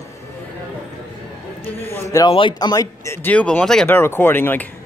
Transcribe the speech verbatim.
That I might, I might do, but once I get better recording, like.